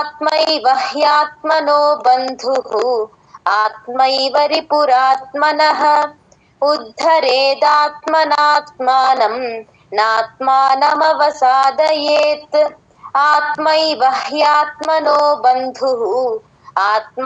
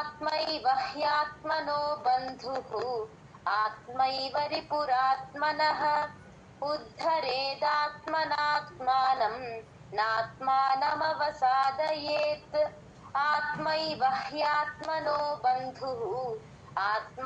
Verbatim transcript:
आत्मैव ह्यात्मनो बन्धुः आत्मैव रिपुरात्मनः उद्धरेदात्मनात्मानं नात्मानमवसादयेत् आत्मैव ह्यात्मनो बन्धुः आत्मा